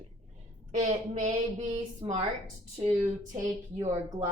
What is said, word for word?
It may be smart to take your gloves